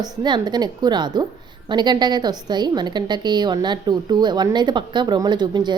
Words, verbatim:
వస్తుంది, అందుకని ఎక్కువ రాదు. మణికంఠకి అయితే వస్తాయి. మణికంఠకి one or two two one అయితే పక్కా ప్రోమోలో చూపించారు.